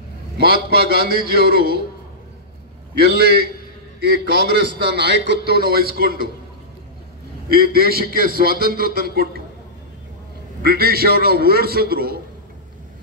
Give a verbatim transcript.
ಮಹಾತ್ಮ ಗಾಂಧೀಜಿಯವರು ಎಲ್ಲಿ ಈ ಕಾಂಗ್ರೆಸ್ನ ನಾಯಕತ್ವವನ್ನು ವಹಿಸಿಕೊಂಡು ಈ ದೇಶಕ್ಕೆ ಸ್ವಾತಂತ್ರ್ಯ ತಂದುಕೊಟ್ರು, ಬ್ರಿಟಿಷ್ ಅವರನ್ನ ಓಡಿಸಿದ್ರು.